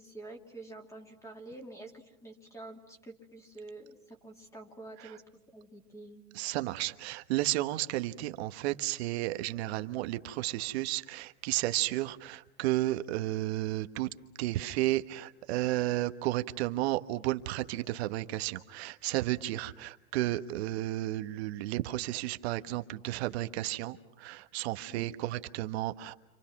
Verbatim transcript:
C'est vrai que j'ai entendu parler, mais est-ce que tu peux m'expliquer un petit peu plus, heu, ça consiste en quoi, tes responsabilités? Ça marche. L'assurance qualité, en fait, c'est généralement les processus qui s'assurent que euh, tout est fait euh, correctement aux bonnes pratiques de fabrication. Ça veut dire que euh, le- les processus, par exemple, de fabrication sont faits correctement